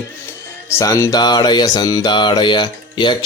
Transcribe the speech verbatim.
சந்தாடய சந்தாடய யக்ஷ